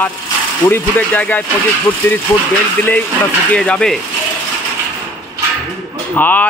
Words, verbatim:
আর কুড়ি ফুটের জায়গায় পঁচিশ ফুট তিরিশ ফুট বেল্ট দিলেই ওটা শুকিয়ে যাবে। আর